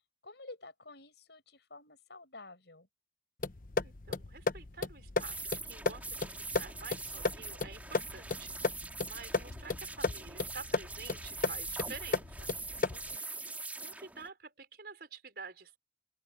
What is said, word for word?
Como lidar com isso de forma saudável? Então, respeitar o espaço de quem gosta de ficar mais sozinho é importante, mas mostrar que a família está presente faz diferença. Convidar para pequenas atividades